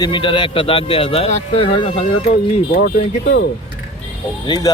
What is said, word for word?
মিটারে একটা দাগ দেওয়া যায় একটা হয় না, তো ই বড় ট্যাঙ্কি তো